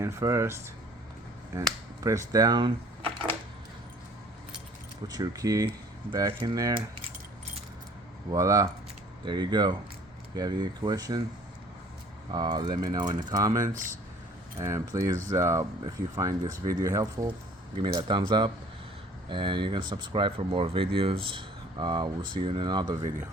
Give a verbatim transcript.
And first, and press down, put your key back in there. Voila, there you go. If you have any question, uh, let me know in the comments. And please, uh, if you find this video helpful, give me that thumbs up. And you can subscribe for more videos. Uh, we'll see you in another video.